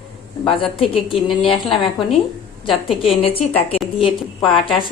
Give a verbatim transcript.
বাজার থেকে কিনে নিয়ে আসলাম এখনই, যার থেকে এনেছি তাকে দিয়ে পাটা